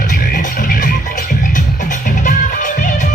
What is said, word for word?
(no speech)